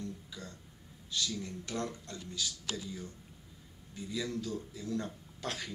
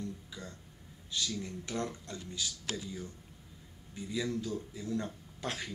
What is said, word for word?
nunca, sin entrar al misterio, viviendo en una página